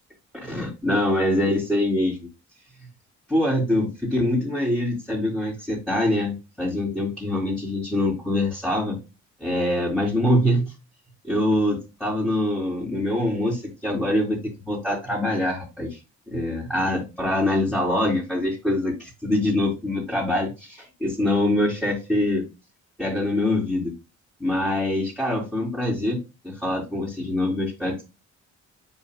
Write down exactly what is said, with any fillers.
Não, mas é isso aí mesmo. Pô, Arthur, fiquei muito maneiro de saber como é que você tá, né? Fazia um tempo que realmente a gente não conversava. É, mas no momento eu tava no, no meu almoço aqui, agora eu vou ter que voltar a trabalhar, rapaz. É, para analisar log, fazer as coisas aqui tudo de novo no meu trabalho, porque senão o meu chefe pega no meu ouvido. Mas, cara, foi um prazer ter falado com você de novo. Eu espero